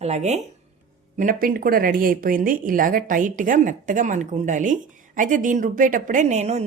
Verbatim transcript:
అలాగే మినప్పిండి కూడా రెడీ అయిపోయింది. ఇలాగ టైట్గా మెత్తగా మనకు ఉండాలి. అయితే దీన్ని రుబ్బేటప్పుడే నేను